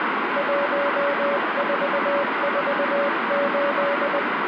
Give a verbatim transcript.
(no speech)